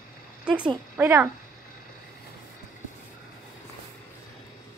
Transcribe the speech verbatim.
Dixie, lay down.